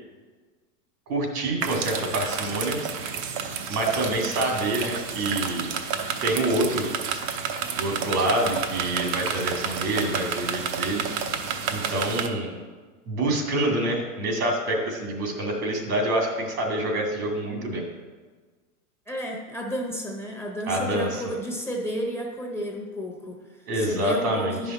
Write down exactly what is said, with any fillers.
curtir com certa parcimônia, mas também saber que tem o outro, do outro lado, que vai ter a versão dele, vai ter o jeito dele. Então, buscando, né, nesse aspecto assim, de buscando a felicidade, eu acho que tem que saber jogar esse jogo muito bem. É, a dança, né? A dança, a dança. De, de ceder e acolher um pouco. Exatamente.